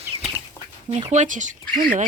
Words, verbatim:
Не хочешь? Ну, давай.